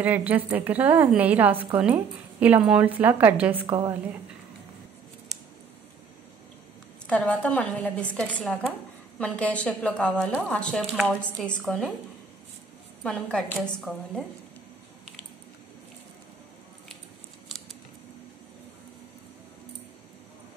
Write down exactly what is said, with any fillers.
Edges దగ్గర నెయ్యి రాసుకొని ఇలా మోల్డ్స్ లా కట్ చేసుకోవాలి. తర్వాత మనం ఇలా బిస్కెట్స్ లాగా మనకి ఏ షేప్లో కావాలో ఆ షేప్ మౌల్డ్స్ తీసుకొని మనం కట్ చేసుకోవాలి.